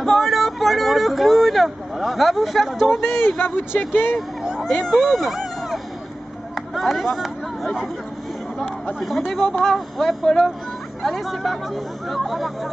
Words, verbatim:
Pendant, pendant le clown va vous faire tomber, il va vous checker et boum. Allez, tendez vos bras. Ouais, Polo. Allez, c'est parti.